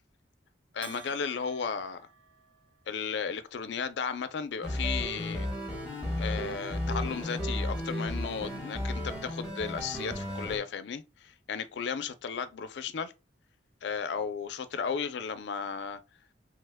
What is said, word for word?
آه، مجال اللي هو الإلكترونيات ده عامة بيبقى فيه آه، تعلم ذاتي أكتر ما إنه إنك أنت بتاخد الأساسيات في الكلية، فاهمني؟ يعني الكلية مش هتطلعك بروفيشنال أو شاطر قوي غير لما